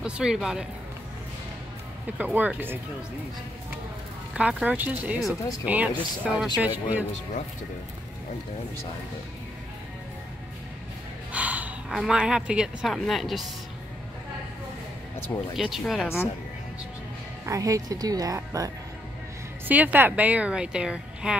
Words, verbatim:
Let's read about it. If it works. It kills these. Cockroaches? Ew. Yes, it does kill ants, them. I just, silverfish. I just read where it was rough to the, the underside. But I might have to get something that just That's more like gets rid of them. I hate to do that, but see if that bear right there has